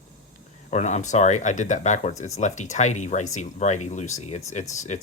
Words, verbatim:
Or no, I'm sorry, I did that backwards. It's lefty-tighty, righty-loosey. It's it's it's